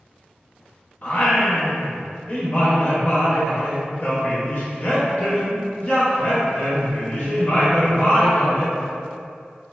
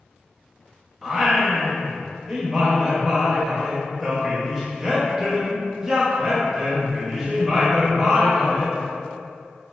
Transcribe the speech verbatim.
In meinem Badewanne, da bin ich Captain. Ja, Captain bin ich in meinem Badewanne.